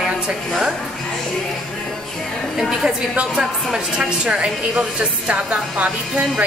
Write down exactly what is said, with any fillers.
romantic look. And because we built up so much texture, I'm able to just stab that bobby pin right